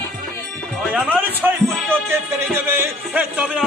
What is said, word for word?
আমার ছয় পুত্রকে ফেলে দেবে তবে